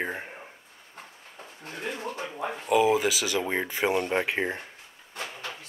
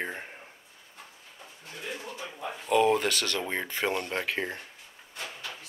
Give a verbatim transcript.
here. Oh, this is a weird feeling back here.